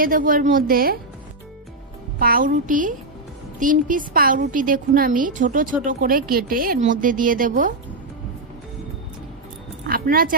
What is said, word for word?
দিয়ে দেবো এর মধ্যে পাউরুটি, তিন পিস পাউরুটি দেখুন আমি ছোট ছোট করে কেটে এর মধ্যে দিয়ে দেব। আপনারা